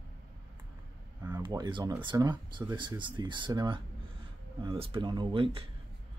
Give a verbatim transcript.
uh, what is on at the cinema. So this is the cinema uh, that's been on all week.